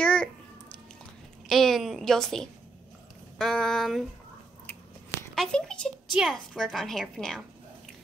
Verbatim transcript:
here, and you'll see. Um, I think we should just work on hair for now.